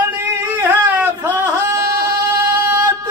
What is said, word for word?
है